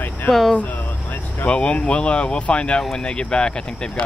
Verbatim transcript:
right now. Well, so well, we'll we'll, uh, we'll find out when they get back. I think they've got